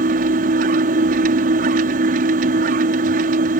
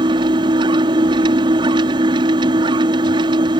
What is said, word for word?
(no speech)